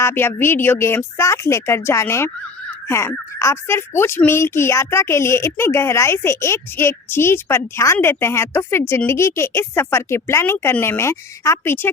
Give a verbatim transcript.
आप या video game साथ लेकर जाने हैं। आप सिर्फ कुछ मील की यात्रा के लिए इतनी गहराई से एक एक चीज़ पर ध्यान देते हैं तो फिर ज़िंदगी के इस सफ़र की प्लानिंग करने में आप पीछे